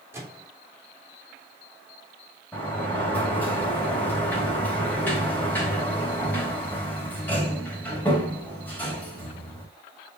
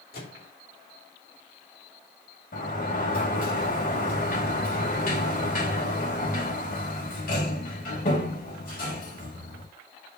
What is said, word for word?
(no speech)